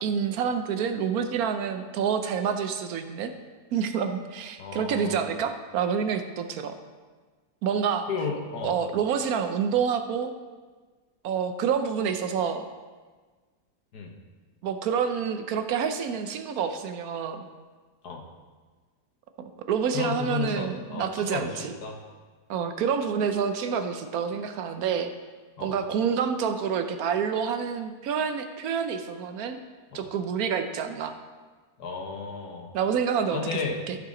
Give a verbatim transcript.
인 사람들은 로봇이랑은 더 잘 맞을 수도 있는 그런 그렇게 되지 어, 않을까라고 생각이 또 들어. 뭔가 그, 어, 어, 로봇이랑 운동하고 어, 그런 부분에 있어서 음, 뭐 그런 그렇게 할 수 있는 친구가 없으면 어, 로봇이랑 그런 부분에서, 하면은 어, 나쁘지 친구가 될 수 않지. 있다. 어, 그런 부분에서는 친구가 될 수 있다고 생각하는데, 뭔가 어, 공감적으로 이렇게 말로 하는 표현, 표현에 있어서는 어, 조금 무리가 있지 않나. 어. 라고 생각하는데 어떻게 만약에 생각해?